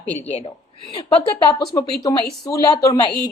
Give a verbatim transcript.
apelyedo. Pagkatapos mo po ito maisulat or mai